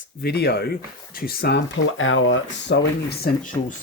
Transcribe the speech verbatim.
video to sample our Sewing Essentials